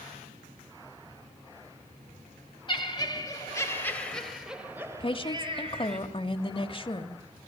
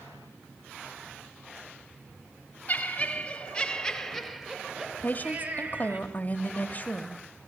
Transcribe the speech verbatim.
Patience and Claire are in the next room.